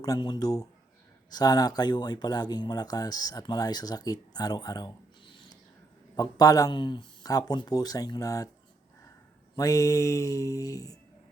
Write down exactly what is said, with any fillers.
ng mundo. Sana kayo ay palaging malakas at malayo sa sakit araw-araw. Pagpalang hapon po sa inyong lahat. May